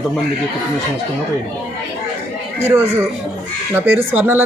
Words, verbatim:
ఎంతమందికి కుటుంబ సంస్థ ఈరోజు నా పేరు స్వర్ణల